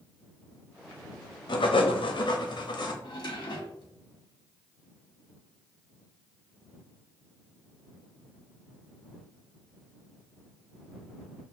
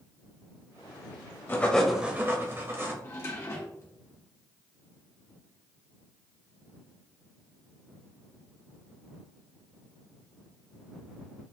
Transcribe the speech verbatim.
(no speech)